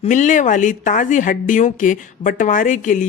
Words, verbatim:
मिलने वाली ताज़ी हड्डियों के बंटवारे के लिए